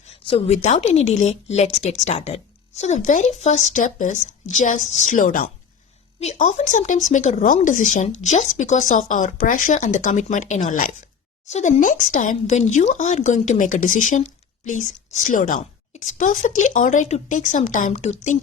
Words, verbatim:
So without any delay, let's get started. So the very first step is just slow down. We often sometimes make a wrong decision just because of our pressure and the commitment in our life. So the next time when you are going to make a decision, please slow down. It's perfectly alright to take some time to think